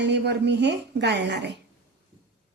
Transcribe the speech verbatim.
चाळणीवर मी हे गाळणार आहे.